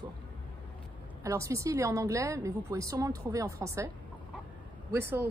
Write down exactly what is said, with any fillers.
Alors celui-ci il est en anglais, mais vous pourrez sûrement le trouver en français. Whistle